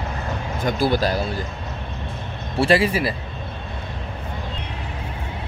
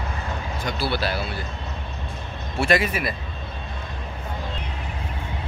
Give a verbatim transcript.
अच्छा तू बताएगा मुझे। पूछा किसी ने?